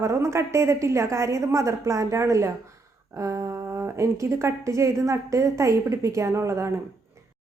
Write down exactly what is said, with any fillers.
ഫ്ലവറൊന്നും cut ചെയ്തിട്ടില്ല, കാര്യം ഇത് മദർ പ്ലാന്റ് ആണല്ലോ. എനിക്കിത് കട്ട് ചെയ്ത് നട്ട് തൈ പിടിപ്പിക്കാനുള്ളതാണ്.